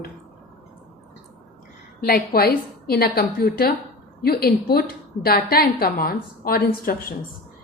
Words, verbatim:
Likewise, in a computer, you input data and commands or instructions.